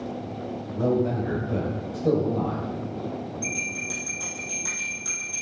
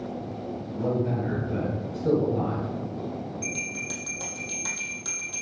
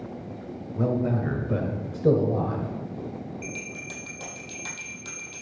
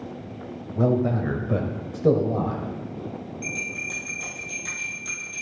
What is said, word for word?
Well mannered, but still alive.